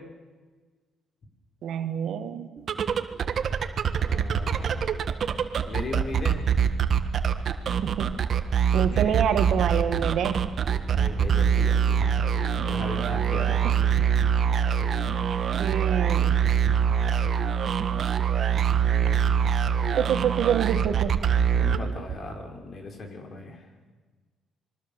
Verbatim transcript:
नहीं। मेरी उम्मीदें नीचे नहीं आ रही तुम्हारी उम्मीदें। कुछ कुछ जल्दी सोचो। बताओ यार मेरे से क्यों हो रहा है?